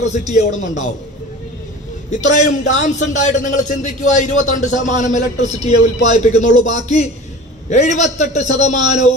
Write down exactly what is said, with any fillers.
Electricity എവിടെ നിന്നുണ്ടാവും? ഇത്രയും dams ഉണ്ടായിട്ട് നിങ്ങൾ ചിന്തിക്കുക, ഇരുപത്തിരണ്ട് ശതമാനം ഇലക്ട്രിസിറ്റിയെ ഉൽപ്പാദിപ്പിക്കുന്നുള്ളൂ, ബാക്കി എഴുപത്തെട്ട് ശതമാനവും